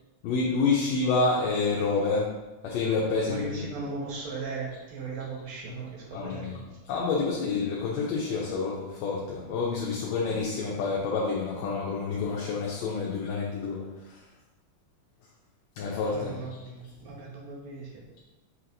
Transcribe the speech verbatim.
Lui, lui, Shiva e Rover. Alla fine lui ha preso. Ma io sì, non lo posso vedere, a dirti la verità, quando usciva non riesco a Mm. vederlo. Ah, boh, ti posso dire, il concerto di Shiva è stato forte. Poi mi sono visto pure nerissimo e pa- papà vive ancora non li conoscevo nessuno nel duemilaventidue. È forte. Non lo so. Vabbè, dopo vi sì.